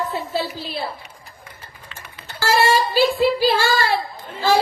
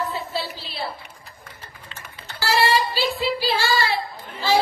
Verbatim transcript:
संकल्प लिया। भारत विकसित बिहार।